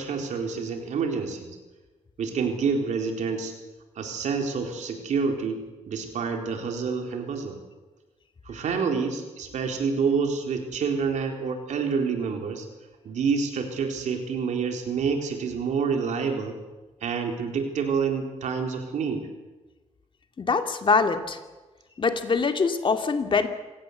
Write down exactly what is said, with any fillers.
professional services in emergencies, which can give residents a sense of security despite the hustle and bustle. For families, especially those with children and or elderly members, these structured safety measures make cities more reliable and predictable in times of need. That's valid. But villages often ben-